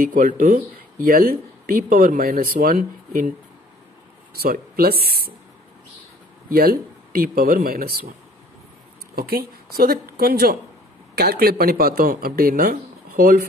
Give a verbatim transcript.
equal to L t power minus one in sorry plus L t power minus one. Okay, so that konjam calculate panni paathom appadina whole